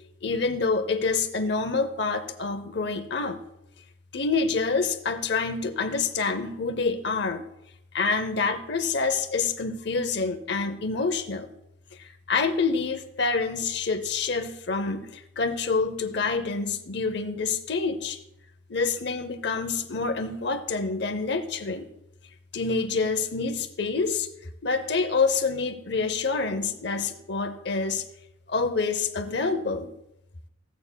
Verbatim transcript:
even though it is a normal part of growing up. Teenagers are trying to understand who they are, and that process is confusing and emotional. I believe parents should shift from control to guidance during this stage. Listening becomes more important than lecturing. Teenagers need space, but they also need reassurance that support is always available.